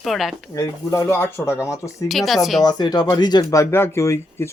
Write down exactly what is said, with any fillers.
Product. এইগুলো হলো আটশো টাকা মাত্র। সিগনেচার দেওয়া আছে, এটা আবার রিজেক্ট ভাইবা কেউ কিছু